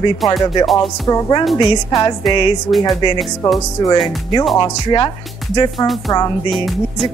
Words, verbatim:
Be part of the A L P S program. These past days we have been exposed to a new Austria, different from the music